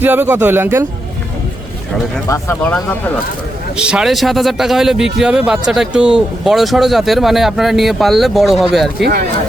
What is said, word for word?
হবে কত হলো আঙ্কেল? সাড়ে সাত হাজার টাকা হলে বিক্রি হবে। বাচ্চাটা একটু বড় সড়ো জাতের, মানে আপনারা নিয়ে পারলে বড় হবে আর কি।